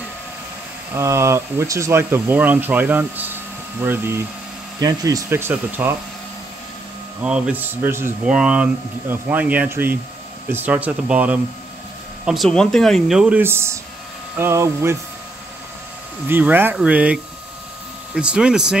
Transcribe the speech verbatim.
uh, which is like the Voron Trident, where the gantry is fixed at the top. Uh, versus Voron uh, Flying Gantry, it starts at the bottom. Um, so one thing I noticed uh, with the Rat Rig, it's doing the same.